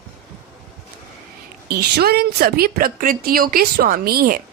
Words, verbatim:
ईश्वर इन सभी प्रकृतियों के स्वामी है।